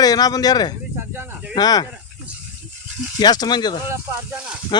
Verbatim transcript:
ಏನೋ ಬಂದ್ಯಾರ್ರಿ ಹಾಂ ಎಷ್ಟು ಮಂದಿ ಅದ ಹಾಂ